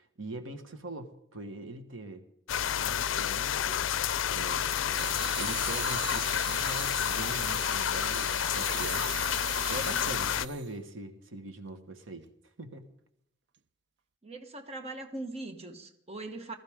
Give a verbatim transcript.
E é bem isso que você falou, por ele ter sido diferente, é, ele ter algumas críticas dele muito mais diferente. É bacana, você vai ver esse, esse vídeo novo que vai sair. E ele só trabalha com vídeos? Ou ele faz